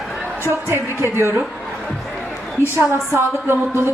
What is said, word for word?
Çok tebrik ediyorum. İnşallah sağlıkla, mutluluk